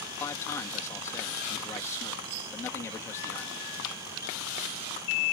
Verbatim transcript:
Five times I saw sail and bright smoke, but nothing ever touched the island.